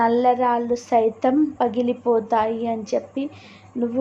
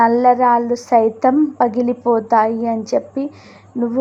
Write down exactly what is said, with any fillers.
నల్లరాళ్ళు సైతం పగిలిపోతాయి అని చెప్పి నువ్వు